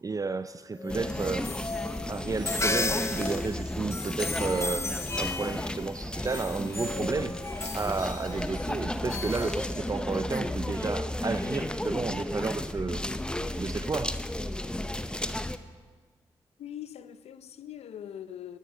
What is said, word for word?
Et heu, ce serait peut-être, heu, un réel problème parce qu'il y aurait du coup peut-être, heu, un problème justement sociétal, un nouveau problème à à développer. Et peut-être que là, le temps c'était pas encore le cas, on peut déjà agir justement en défaveur de ce de cette voie. Oui, ça me fait aussi, heu